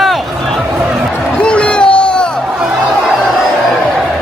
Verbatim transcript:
Julio!